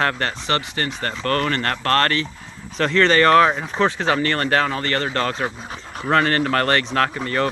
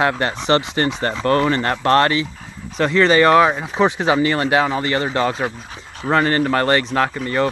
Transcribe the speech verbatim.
have that substance, that bone and that body. So here they are, and of course because I'm kneeling down, all the other dogs are running into my legs, knocking me over.